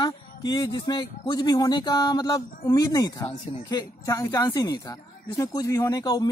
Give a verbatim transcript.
कि जिसमें कुछ भी होने का मतलब उम्मीद नहीं था, चांस ही नहीं था, चांस ही नहीं था जिसमें कुछ भी होने का उम्मीद